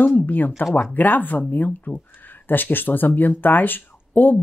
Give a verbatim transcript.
ambiental, o agravamento das questões ambientais